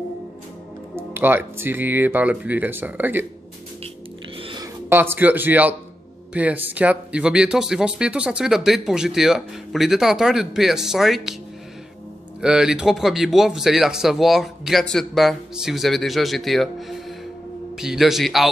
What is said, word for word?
Ouais, tiré par le plus récent. Ok. En tout cas, j'ai hâte. P S quatre. Il va bientôt, ils vont bientôt sortir une update pour G T A. Pour les détenteurs d'une P S cinq, euh, les trois premiers mois, vous allez la recevoir gratuitement si vous avez déjà G T A. Puis là, j'ai hâte.